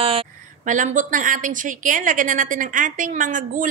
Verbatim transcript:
Malambot ng ating chicken. Lagyan na natin ng ating mga gulay.